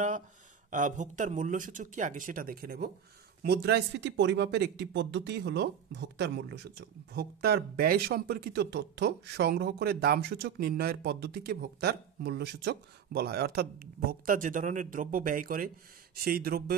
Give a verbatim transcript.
ভোক্তার মূল্যসূচক কি আগে সেটা দেখে নেব। মুদ্রাস্ফীতি পরিমাপের একটি পদ্ধতি হলো ভোক্তার মূল্যসূচক। ভোক্তার ব্যয় সম্পর্কিত তথ্য সংগ্রহ করে দামসূচক নির্ণয়ের পদ্ধতিকে ভোক্তার মূল্যসূচক বলা হয়। অর্থাৎ ভোক্তা যে ধরনের দ্রব্য ব্যয় করে সেই দ্রব্য